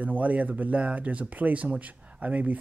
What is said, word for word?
And waliyadhu billah, there's a place in which I may be